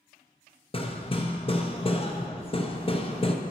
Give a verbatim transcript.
(no speech)